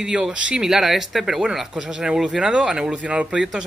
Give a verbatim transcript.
vídeo similar a este, pero bueno, las cosas han evolucionado, han evolucionado los proyectos.